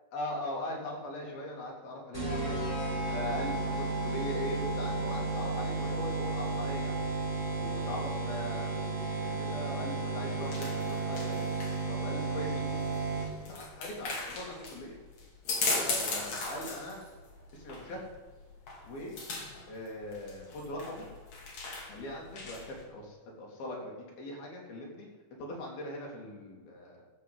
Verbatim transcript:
اه اه وقعد يتعرف عليا شويه وانا قعدت اتعرف عليه شويه. آه قال لي بتاخد في الكليه ايه وبتاع، المهم قعدت اتعرف عليه شويه، هو اللي هو اتعرف عليا يعني. وتعرفنا بالصدفه كده، قال لي كنت عايز اروح في الكليه، فقال لي كويس جدا. حكيت على فتره الكليه، قال لي انا اسمي ابو شهد و خد رقمي خليه عندك، وهكتب اوصلك واديك اي حاجه كلمني، انت ضيف عندنا هنا في